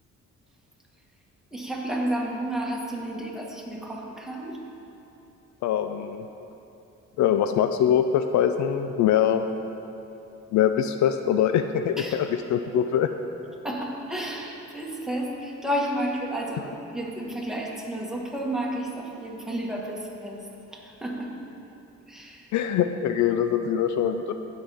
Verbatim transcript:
Ich habe langsam Hunger. Hast du eine Idee, was ich mir kochen kann? Ähm, ja, was magst du so für Speisen? Mehr, mehr bissfest oder eher Richtung Suppe? Bissfest? Doch, ich mag, also jetzt im Vergleich zu einer Suppe mag ich es auf jeden Fall lieber bissfest. Okay, das hört sich doch schon mal gut an.